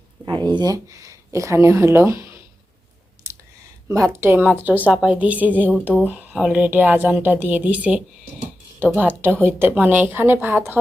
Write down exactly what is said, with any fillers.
আর এই যে এখানে হলো ভাতটাই মাত্র চাপাই দিছি, যেহেতু অলরেডি আজানটা দিয়ে দিছে, তো ভাতটা হইতে মানে এখানে ভাত